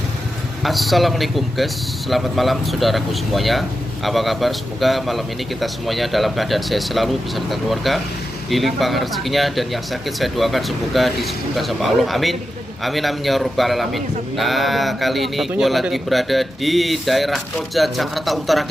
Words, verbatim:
Assalamualaikum guys, selamat malam saudaraku semuanya. Apa kabar? Semoga malam ini kita semuanya dalam keadaan sehat selalu beserta keluarga, dilimpahkan rezekinya, dan yang sakit saya doakan semoga disembuhkan sama Allah. Amin. Amin amin ya rabbal alamin. Nah, kali ini gue lagi berada di daerah Koja, Jakarta Utara.